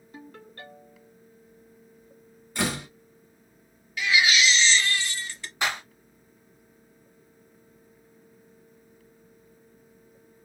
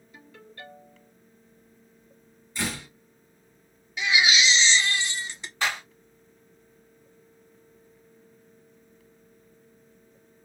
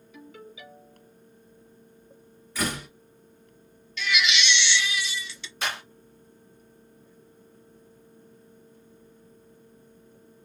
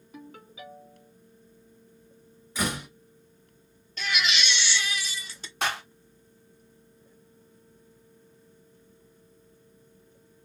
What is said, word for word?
(no speech)